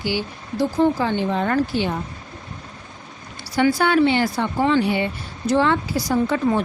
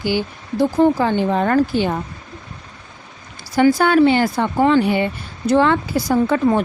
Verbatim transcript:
के दुखों का निवारण किया। संसार में ऐसा कौन है जो आपके संकट मोचन